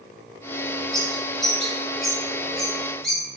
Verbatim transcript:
(no speech)